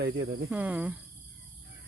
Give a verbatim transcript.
ไอเดียอะไรนี่